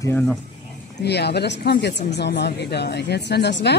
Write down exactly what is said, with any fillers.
Hier noch. Ja, aber das kommt jetzt im Sommer wieder. Jetzt, wenn das Wasser